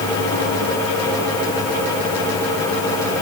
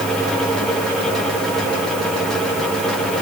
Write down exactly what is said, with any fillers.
(no speech)